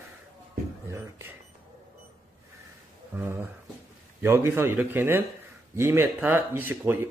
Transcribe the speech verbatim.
이렇게. 어, 여기서 이렇게는 이 미터 이십구,